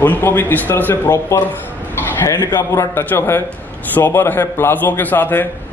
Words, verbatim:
उनको भी इस तरह से प्रॉपर हैंड का पूरा टचअप है, सोबर है, प्लाजो के साथ है।